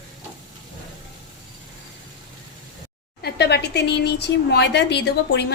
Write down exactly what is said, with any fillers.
একটা বাটিতে নিয়ে নিয়েছি ময়দা, দিয়ে দেবো পরিমাণ